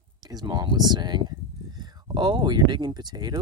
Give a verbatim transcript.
his mom was saying, "Oh, you're digging potatoes?